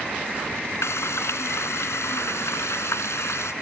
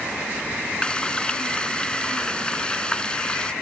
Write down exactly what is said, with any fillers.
(no speech)